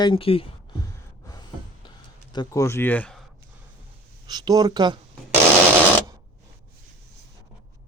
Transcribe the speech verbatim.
Також є шторка.